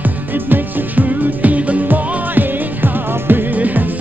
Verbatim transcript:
It makes the truth even more incomprehensible.